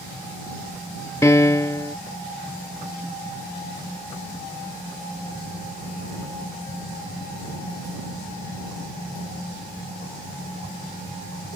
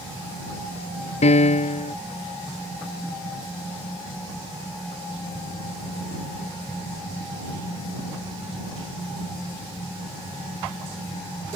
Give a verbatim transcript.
(no speech)